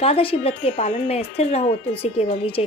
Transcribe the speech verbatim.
एकादशी व्रत के पालन में स्थिर रहो, तुलसी के बगीचे